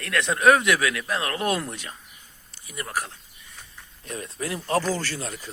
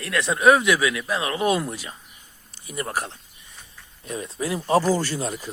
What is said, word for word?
Yine sen öv de beni. Ben orada olmayacağım. Şimdi bakalım. Evet benim aborijinal kızım.